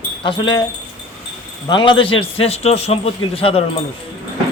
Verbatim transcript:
আসলে বাংলাদেশের শ্রেষ্ঠ সম্পদ কিন্তু সাধারণ মানুষ।